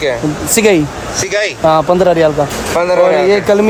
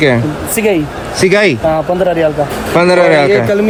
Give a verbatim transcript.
सिगाई सिगाई हाँ पंद्रह रियाल का पंद्रह रियाल ये कलमी